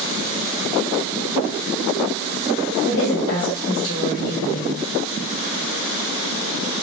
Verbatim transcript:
What is it? Asked Mister Lord eagerly.